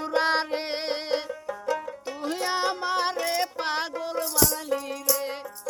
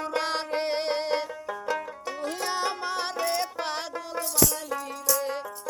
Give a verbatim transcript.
রে তুই আমারে পাগল বানালি রে।